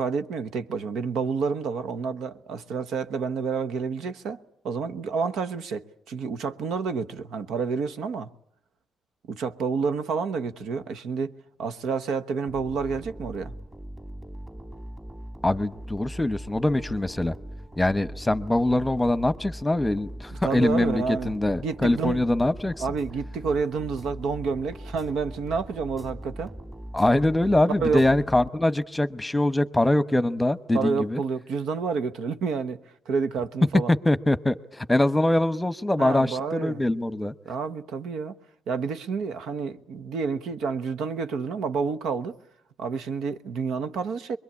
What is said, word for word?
ifade etmiyor ki tek başıma. Benim bavullarım da var. Onlar da astral seyahatle benimle beraber gelebilecekse o zaman avantajlı bir şey. Çünkü uçak bunları da götürüyor. Hani para veriyorsun ama uçak bavullarını falan da götürüyor. E şimdi astral seyahatte benim bavullar gelecek mi oraya? Abi doğru söylüyorsun. O da meçhul mesela. Yani sen bavulların olmadan ne yapacaksın abi? Tabii Elin abi, memleketinde, yani gittik Kaliforniya'da ne yapacaksın? Abi gittik oraya dımdızlak, don gömlek. Hani ben şimdi ne yapacağım orada hakikaten? Aynen öyle abi. Para Bir de yok, yani karnın acıkacak, bir şey olacak, para yok yanında para dediğin yok, gibi. pul yok. Cüzdanı bari götürelim yani. Kredi kartını falan. En azından o yanımızda olsun da bari Ha açlıktan bari. ölmeyelim orada. Abi tabii ya. Ya bir de şimdi hani diyelim ki can cüzdanı götürdün ama bavul kaldı. Abi şimdi dünyanın parası şey.